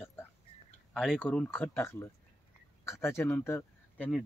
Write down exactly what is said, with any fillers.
शकता. आळे करून खत टाकलं. खताच्या नंतर त्यांनी